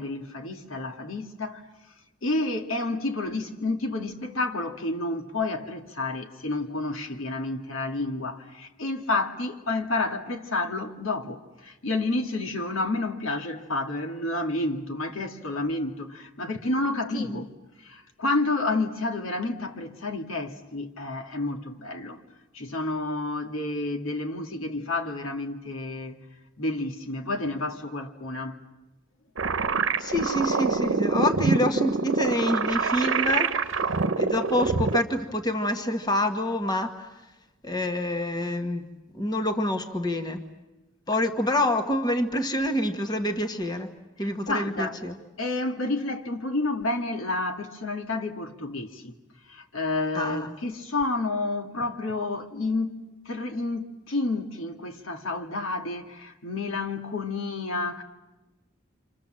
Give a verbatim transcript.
il fadista e la fadista, e è un tipo, di, un tipo di spettacolo che non puoi apprezzare se non conosci pienamente la lingua, e infatti ho imparato a apprezzarlo dopo. Io all'inizio dicevo no, a me non piace il fado, è un lamento, ma che è sto lamento? Ma perché non lo capivo. Quando ho iniziato veramente a apprezzare i testi eh, è molto bello, ci sono de, delle musiche di fado veramente bellissime, poi te ne passo qualcuna. Sì, sì, sì, sì, a volte io le ho sentite nei, nei film e dopo ho scoperto che potevano essere fado, ma eh, non lo conosco bene. Però ho come l'impressione che mi potrebbe piacere, che mi potrebbe Guarda, piacere. Eh, riflette un pochino bene la personalità dei portoghesi, eh, ah. che sono proprio intinti in questa saudade, melanconia,